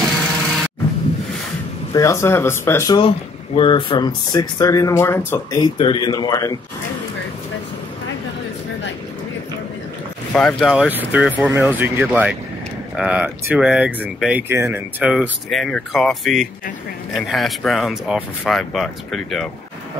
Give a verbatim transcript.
They also have a special. We're from six thirty in the morning till eight thirty in the morning. five dollars for like three or four meals. five dollars for three or four meals. You can get like uh, two eggs and bacon and toast and your coffee hash and hash browns all for five bucks. Pretty dope.